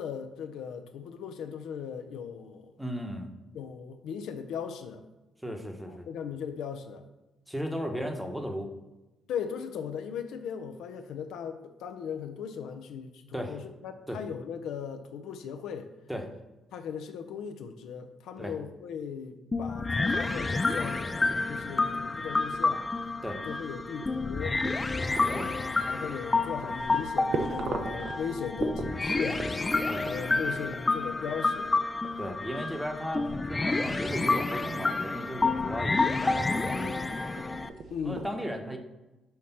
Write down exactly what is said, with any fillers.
的这个徒步的路线都是有嗯有明显的标识，是是是是，非常明确的标识。其实都是别人走过的路。对，都是走的，因为这边我发现可能大当地人可能都喜欢去去徒步，那他有那个徒步协会，对，他可能是个公益组织，他们会把就是徒步的路线，对，都会有地图，还会有做很明显的危险的警示，呃，路线做的标识。对，因为这边它平时呢也是一个活动嘛，人家就是主要以呃当地人他。